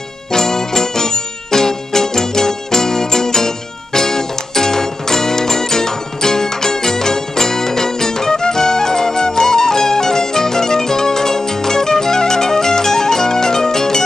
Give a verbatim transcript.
(no speech)